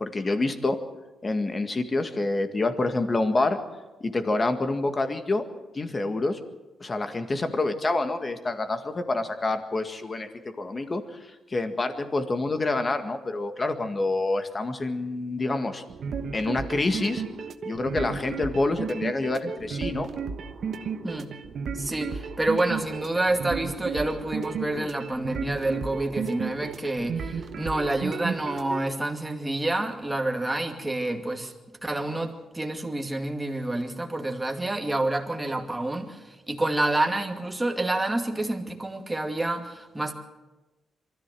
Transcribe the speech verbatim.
Porque yo he visto en, en sitios que te ibas, por ejemplo, a un bar y te cobraban por un bocadillo quince euros. O sea, la gente se aprovechaba, ¿no?, de esta catástrofe para sacar, pues, su beneficio económico, que en parte, pues, todo el mundo quiere ganar, ¿no? Pero, claro, cuando estamos en, digamos, en una crisis, yo creo que la gente, el pueblo, se tendría que ayudar entre sí, ¿no? Sí, pero bueno, sin duda está visto, ya lo pudimos ver en la pandemia del covid diecinueve, que no, la ayuda no es tan sencilla, la verdad, y que, pues, cada uno tiene su visión individualista, por desgracia, y ahora con el apagón y con la Dana incluso, en la Dana sí que sentí como que había más